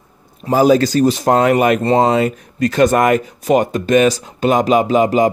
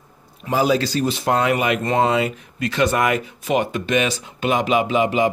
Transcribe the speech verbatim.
My legacy was fine like wine because I fought the best, blah, blah, blah, blah.